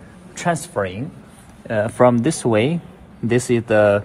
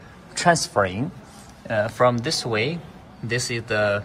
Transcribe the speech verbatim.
transferring uh, from this way. This is the